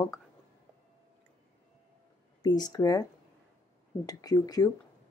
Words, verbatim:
log p square into q cube